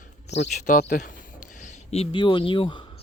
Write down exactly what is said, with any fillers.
прочитати. І BioNew